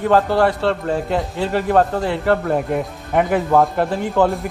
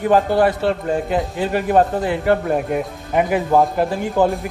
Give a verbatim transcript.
की बात करो, आइस कलर ब्लैक है। हेयर कलर की बात करो तो हेयर कलर ब्लैक है। एंड गाइस बात करते हैं कि क्वालिफिकेशन